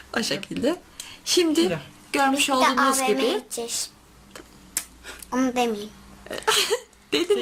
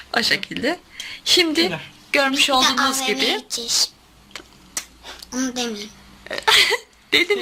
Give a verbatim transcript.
O şekilde. Şimdi evet. görmüş olduğunuz gibi. Onu demeyeyim. Dedin.